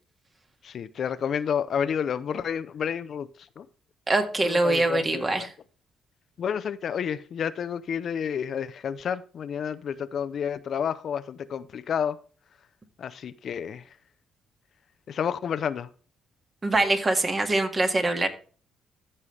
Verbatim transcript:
Sí, te recomiendo averígualo, Brain, Brain Roots, ¿no? Ok, Es lo un voy a medicamento. averiguar. Bueno, Sarita, oye, ya tengo que ir eh, a descansar. Mañana me toca un día de trabajo bastante complicado. Así que estamos conversando. Vale, José, ha sido un placer hablar.